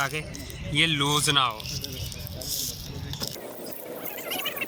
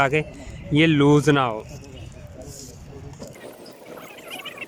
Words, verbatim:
आगे ये लूज ना हो।